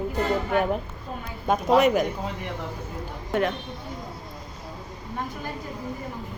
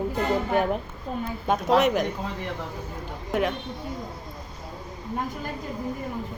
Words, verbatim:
থেকে উঠবে আবার ভাত কমাইবেন মাংস লাগছে